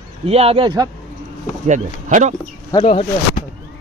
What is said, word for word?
ये आ गया सब, ये हटो हटो हटो।